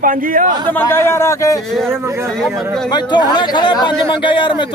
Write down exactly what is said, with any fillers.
ਪੰਜ ਹਜ਼ਾਰ ਮੰਗਾ ਯਾਰ ਆ ਕੇ ਬੈਠੋ ਹੁਣੇ ਖੜੇ ਪੰਜ ਮੰਗਾ ਯਾਰ।